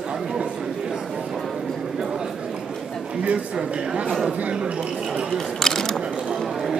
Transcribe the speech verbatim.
Yes, sir.